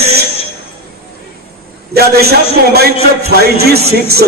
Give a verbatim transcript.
या देशात मोबाईलचं फाय जी सिक्स